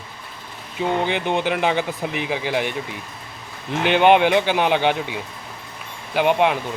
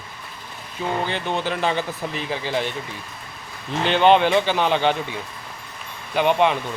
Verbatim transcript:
ਚੋ ਕੇ ਦੋ ਤਿੰਨ ਡੰਗ ਤਸੱਲੀ ਕਰਕੇ ਲੈ ਜਾ ਝੁੱਟੀ। ਲੇਵਾ ਵੇਲੋ ਕਿੰਨਾ ਲੱਗਾ ਝੁੱਟੀਆਂ। ਲੈਵਾ ਭਾਣ ਤੋੜ